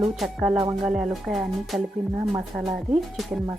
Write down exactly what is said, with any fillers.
చెక్క లవంగాలు యాలక్కాయ అన్నీ కలిపిన మసాలా అది చికెన్ మసాలా.